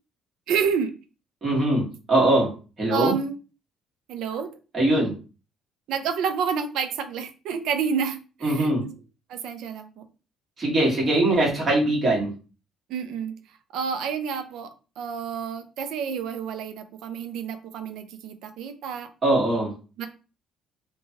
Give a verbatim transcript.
Mhm, oo, hello? Um, hello? Ayun. Nag-off lang po ako ng mic saglit kanina. Mhm. Pasensya na po. Sige, sige, yun nga sa kaibigan. Mm. Ah, ayun nga po, ah, kasi hiwa-hiwalay na po kami, hindi na po kami nagkikita-kita. Oo. Ma